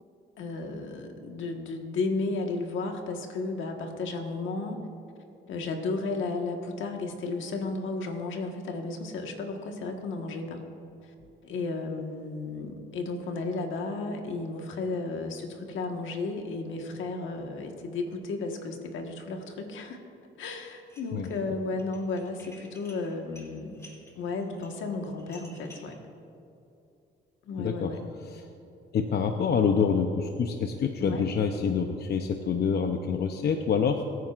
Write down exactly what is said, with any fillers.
heu, de de d'aimer aller le voir parce que, bah, partage un moment. Heu, j'adorais la la Boutargue et c'était le seul endroit où j'en mangeais, en fait, à la maison. C'est je sais pas pourquoi, c'est vrai qu'on n'en mangeait pas et hem et donc on allait là-bas et ils m'offraient, heu, ce truc-là à manger et mes frères, heu, étaient dégoûtés parce que c'était pas du tout leur truc. Donc Ouais. heu, ouais, non, voilà, c'est plutôt, hem, ouais, de penser à mon grand-père, en fait, ouais. Ouais, ouais, D'accord. ouais. Et par rapport à l'odeur de couscous, est-ce que tu as Ouais. déjà essayé de recréer cette odeur avec une recette ou alors